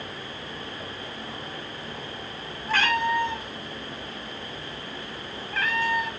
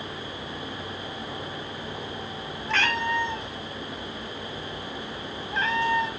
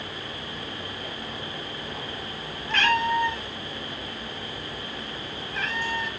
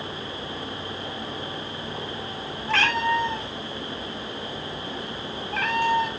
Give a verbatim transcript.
(no speech)